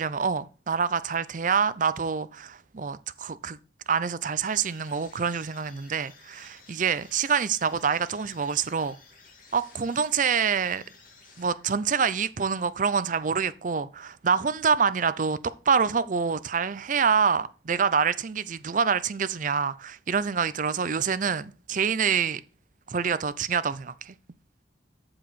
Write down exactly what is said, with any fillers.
왜냐면, 어, 나라가 잘 돼야 나도 뭐, 그, 그 안에서 잘 살 수 있는 거고 그런 식으로 생각했는데 이게 시간이 지나고 나이가 조금씩 먹을수록 어, 공동체 뭐 전체가 이익 보는 거 그런 건 잘 모르겠고 나 혼자만이라도 똑바로 서고 잘 해야 내가 나를 챙기지 누가 나를 챙겨주냐 이런 생각이 들어서 요새는 개인의 권리가 더 중요하다고 생각해.